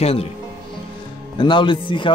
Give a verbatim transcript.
Henry. And now let's see how